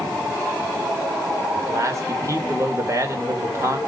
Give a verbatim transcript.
Last, you keep below the bed and hold the top